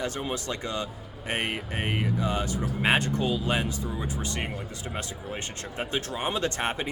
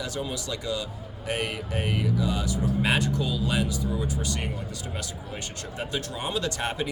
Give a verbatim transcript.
as almost like a a, a uh, sort of magical lens through which we're seeing like this domestic relationship, that the drama that's happening